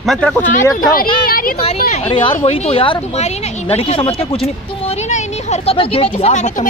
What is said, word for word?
मैं तेरा कुछ नहीं रखा हूँ। अरे यार वही तो यार, लड़की समझ के कुछ नहीं, तुम्हारी ना इन्हीं हरकतों की वजह से मैंने तुम्हें